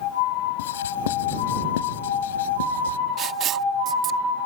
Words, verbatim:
(no speech)